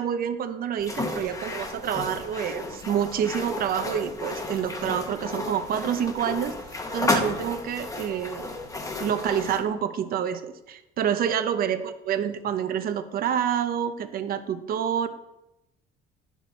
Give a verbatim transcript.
muy bien cuando lo hice, pero ya cuando vas a trabajarlo es muchísimo trabajo y pues el doctorado creo que son como cuatro o cinco años, entonces también tengo que eh, localizarlo un poquito a veces, pero eso ya lo veré pues obviamente cuando ingrese el doctorado, que tenga tutor